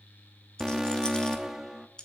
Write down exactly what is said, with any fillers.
(no speech)